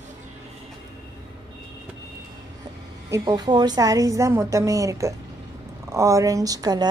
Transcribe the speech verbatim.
இப்போ four sarees தான் மொத்தமே இருக்கு. Orange colour,